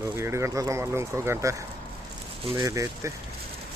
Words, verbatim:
ఏడు గంటలలో మళ్ళీ ఇంకో గంట ముందే లేస్తే